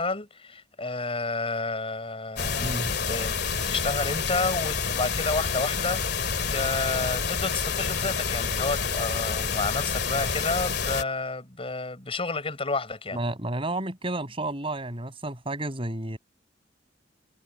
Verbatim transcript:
آه تشتغل انت، وبعد كده واحده واحده تبدا تستقل بذاتك، يعني اللي هو تبقى مع نفسك بقى كده بشغلك انت لوحدك يعني. ما انا ناوي اعمل كده ان شاء الله، يعني مثلا حاجه زي